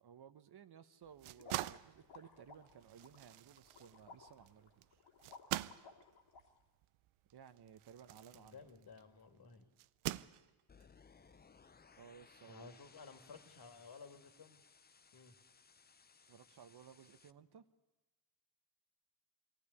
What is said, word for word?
هو جزئين يسا، والجزء التالت تقريبا كانوا قايلين هيعملوه بس ما لسه ما عملوهوش، يعني تقريبا اعلنوا عنه. جامد ده يا عم والله. اه يسا انا انا ما اتفرجتش على ولا جزء فيهم. امم ما اتفرجتش على ولا جزء فيهم انت؟